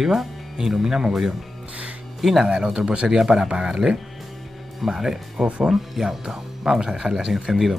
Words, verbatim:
arriba, ilumina mogollón. Y nada, el otro pues sería para apagarle. Vale, off, on y auto. Vamos a dejarle así encendido.